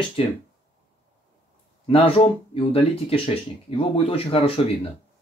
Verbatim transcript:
ножом и удалите кишечник. Его будет очень хорошо видно.